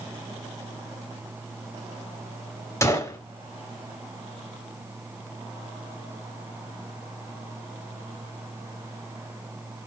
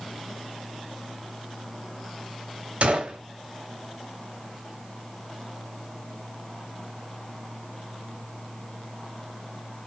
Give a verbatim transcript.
(no speech)